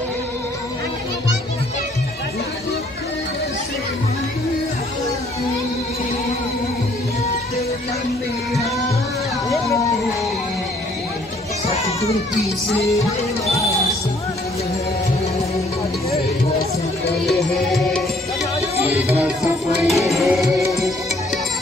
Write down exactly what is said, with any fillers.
सफल है।